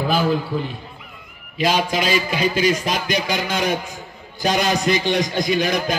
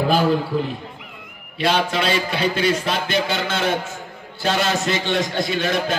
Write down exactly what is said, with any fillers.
राहुल खोली या चढाईत काहीतरी साध्य करणारच. चारा शेकलस अशी लढत आहे.